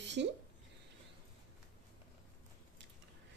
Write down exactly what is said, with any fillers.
filles.